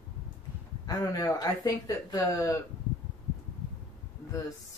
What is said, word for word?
I don't know. I think that the the